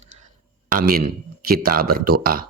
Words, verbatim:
Amin. Kita berdoa.